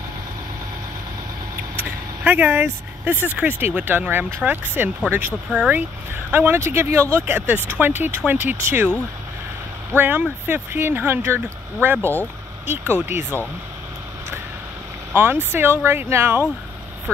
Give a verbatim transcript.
Hi guys, this is Christy with Dunn Ram Trucks in Portage La Prairie. I wanted to give you a look at this twenty twenty-two Ram fifteen hundred Rebel Eco Diesel. On sale right now